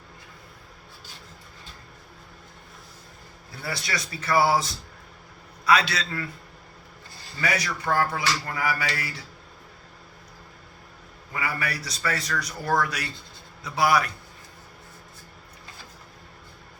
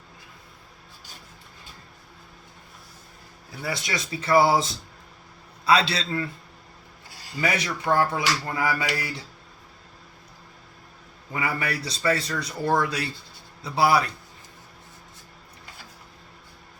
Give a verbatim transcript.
And that's just because I didn't measure properly when I made when I made the spacers or the the body.